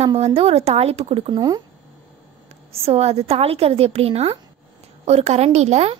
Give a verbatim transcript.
நம்ம வந்து ஒரு தாளிப்பு கொடுக்கணும். ஸோ அது தாளிக்கிறது எப்படின்னா, ஒரு கரண்டியில்